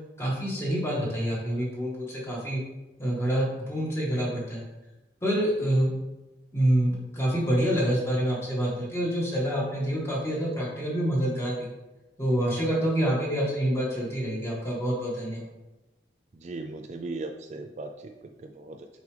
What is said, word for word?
काफ़ी सही बात बताई आपने भी, बूँद-बूँद से काफ़ी अ, घड़ा बूँद से घड़ा भरता है। पर अ, उम, काफ़ी बढ़िया लगा इस बारे में आपसे बात करके, और जो सलाह आपने दी वो काफ़ी ज़्यादा प्रैक्टिकल भी, मददगार भी। तो आशा करता हूँ कि आगे भी आपसे यही बात चलती रहेगी। आपका बहुत-बहुत धन्यवाद। जी, मुझे भी आपसे बातचीत करके बहुत अच्छा